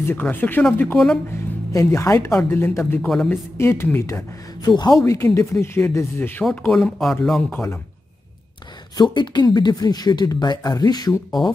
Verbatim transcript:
the cross section of the column, and the height or the length of the column is eight meter. So how we can differentiate this is a short column or long column? So it can be differentiated by a ratio of